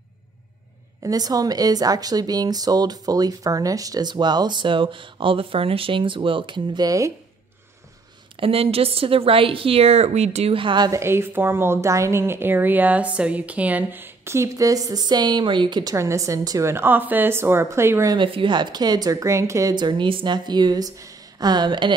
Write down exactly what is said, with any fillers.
And this home is actually being sold fully furnished as well, so all the furnishings will convey. And then just to the right here, we do have a formal dining area, so you can keep this the same, or you could turn this into an office or a playroom if you have kids or grandkids or niece nephews. Um, and